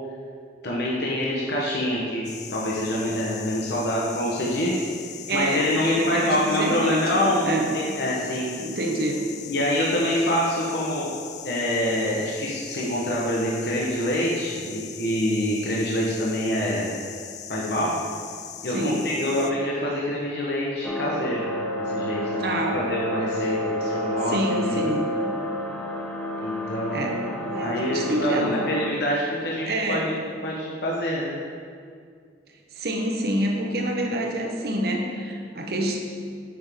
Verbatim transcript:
Também tem ele de caixinha, que talvez seja é, menos saudável, como você disse, mas é, ele não me faz mal. O meu problema é o é, é, sim. Entendi. E aí eu também faço como é difícil você encontrar, por exemplo, creme de leite, e creme de leite também é, faz mal. Eu, comprei, eu aprendi a fazer creme de leite caseiro, desse jeito. Ah. Quando eu comecei a Sim, sim. Então, é. Aí estuda a periodicidade porque a gente é. pode, pode fazer, né? Sim, sim, é porque na verdade é assim, né? A questão